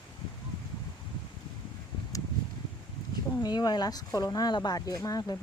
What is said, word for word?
ช่วงนี้ไวรัสโคโรนาระบาดเยอะมากเลย